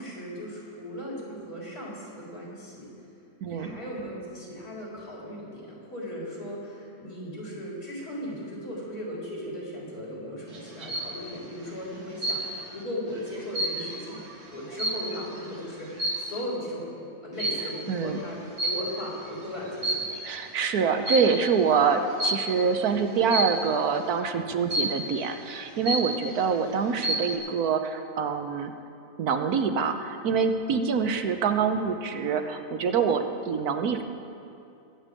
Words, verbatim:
时就除了就是和上司的关系，你还有没有其他的考虑点，或者说你就是支撑你就是做出这个拒绝的选择，有没有什么其他的考虑点？比如说你会想，如果我接受了这个事情，我之后要就是所有这种类似的工作，它给我的话，我都要接受。是，这也是我其实算是第二个当时纠结的点，因为我觉得我当时的一个嗯能力吧，因为毕竟是刚刚入职，我觉得我以能力